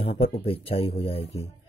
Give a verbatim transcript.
यहाँ पर उपेक्षा ही हो जाएगी।